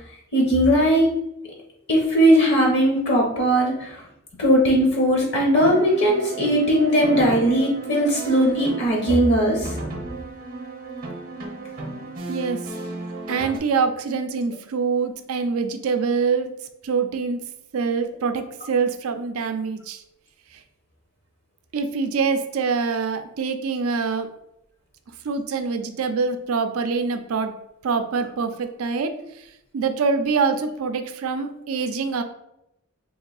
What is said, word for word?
eating like if we're having proper protein foods and all we can eating them daily, it will slowly aging us. Yes, antioxidants in fruits and vegetables, protein cells protect cells from damage. If we just uh, taking uh, fruits and vegetables properly in a pro- proper perfect diet, that will be also protect from aging